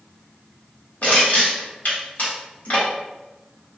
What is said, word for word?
(no speech)